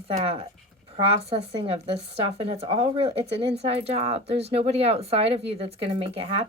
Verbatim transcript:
that processing of this stuff, and it's all real. It's an inside job. There's nobody outside of you that's going to make it happen.